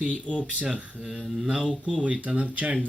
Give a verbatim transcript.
обсяг наукової та навчальної